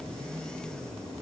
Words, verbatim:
(no speech)